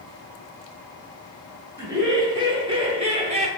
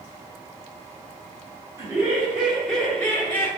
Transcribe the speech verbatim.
(no speech)